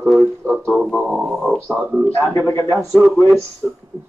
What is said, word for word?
attorno allo Stato. Anche perché abbiamo solo questo.